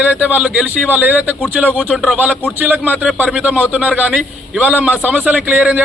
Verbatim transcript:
ఏదైతే వాళ్ళు గెలిచి వాళ్ళు ఏదైతే కుర్చీలో కూర్చుంటారో వాళ్ళ కుర్చీలకు మాత్రమే పరిమితం అవుతున్నారు కానీ ఇవాళ మా సమస్యలను క్లియర్